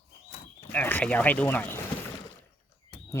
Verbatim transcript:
เขย่าให้ดูหน่อย